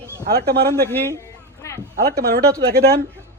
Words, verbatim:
আরেকটা মারেন দেখি, আরেকটা মারেন, ওটা দেখে দেন।